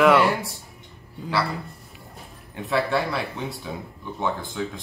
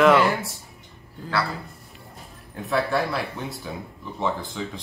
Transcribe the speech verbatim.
Plans? No. Nothing. In fact, they make Winston look like a super